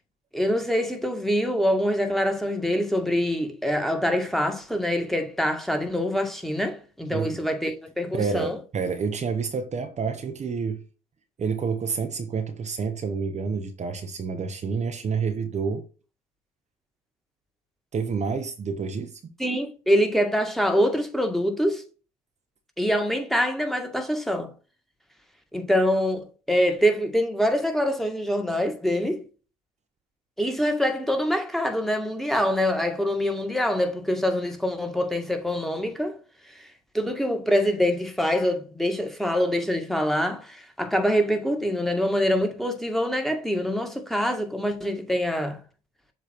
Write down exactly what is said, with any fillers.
Eu não sei se tu viu algumas declarações dele sobre é, o tarifaço, né? Ele quer taxar de novo a China, então isso Hum, vai ter Pera, repercussão. pera, eu tinha visto até a parte em que ele colocou cento e cinquenta por cento, se eu não me engano, de taxa em cima da China e a China revidou. Teve mais depois disso? Sim, ele quer taxar outros produtos e aumentar ainda mais a taxação. Então, é, teve, tem várias declarações nos jornais dele. E isso reflete em todo o mercado, né, mundial, né, a economia mundial, né, porque os Estados Unidos, como uma potência econômica, tudo que o presidente faz, ou deixa, fala ou deixa de falar, acaba repercutindo, né, de uma maneira muito positiva ou negativa. No nosso caso, como a gente tem a